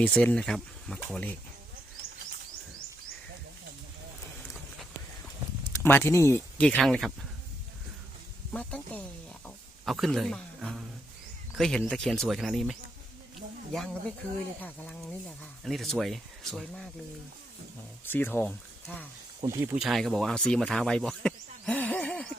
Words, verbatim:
มีเส้นนะครับมาขอเลขมาที่นี่กี่ครั้งเลยครับมาตั้งแต่เอาเอาขึ้นเลยเคยเห็นตะเคียนสวยขนาดนี้ไหมยังไม่เคยเลยค่ะกำลังนี่แหละค่ะอันนี้แต่สวยสวยมากเลยสีทองค่ะคุณพี่ผู้ชายก็บอกเอาสีมาท้าไว้บอก